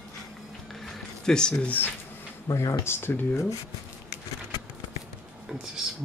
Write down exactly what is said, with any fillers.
This is my art studio. It's